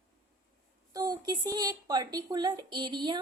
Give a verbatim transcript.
तो किसी एक पर्टिकुलर एरिया